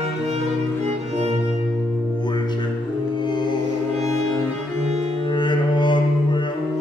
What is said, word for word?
(no speech)